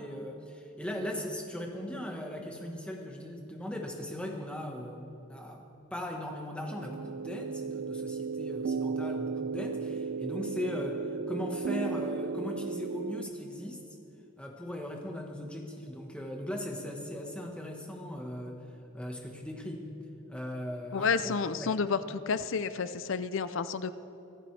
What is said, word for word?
Et, euh, et là, là tu réponds bien à la, à la question initiale que je te demandais, parce que c'est vrai qu'on a, euh, a pas énormément d'argent, on a beaucoup de dettes, nos, nos sociétés occidentales ont beaucoup de dettes, et donc c'est euh, comment faire, euh, comment utiliser au mieux ce qui existe euh, pour euh, répondre à nos objectifs. Donc, euh, donc là, c'est assez, assez intéressant euh, euh, ce que tu décris. Euh, ouais, sans, sans devoir tout casser, enfin, c'est ça l'idée, enfin, sans de